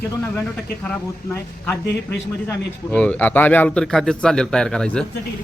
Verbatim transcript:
शक्यतो नव्याण्णव टक्के खराब होत नाही. खाद्य हे फ्रेशमध्येच आम्ही एक्सपोर्ट. आता आम्ही आलो तरी खाद्य चालेल तयार करायचं.